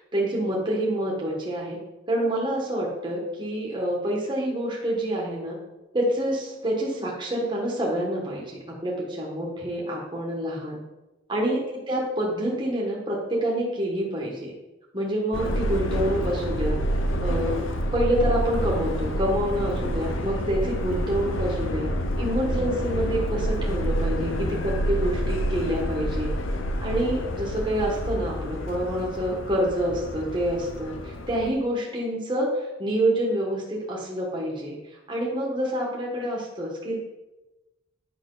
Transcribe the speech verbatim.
त्यांची मतंही महत्त्वाची आहे. कारण मला असं वाटतं, की अ, पैसा ही गोष्ट जी आहे ना, त्याचं त्याची साक्षरता ना सगळ्यांना पाहिजे. आपल्यापेक्षा मोठे, आपण लहान आणि ती त्या पद्धतीने ना प्रत्येकाने केली पाहिजे. म्हणजे मग ती गुंतवणूक असू द्या, अ, पहिले तर आपण कमवतो. कमवणं असू द्या, मग त्याची गुंतवणूक असू द्या. इमर्जन्सीमध्ये कसं ठेवलं पाहिजे, किती टक्के गोष्टी केल्या पाहिजे आणि जसं काही असतं ना आपलं कोणाकोणाचं कर्ज असतं, ते असतं. त्याही गोष्टींचं नियोजन व्यवस्थित असलं पाहिजे आणि मग जसं आपल्याकडे असतंच, की